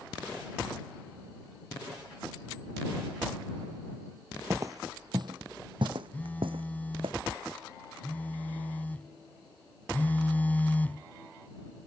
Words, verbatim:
(no speech)